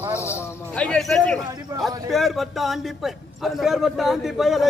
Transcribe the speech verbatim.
அப்பேற்பட்ட ஆண்டி அப்பேற்பட்ட ஆண்டி பையன்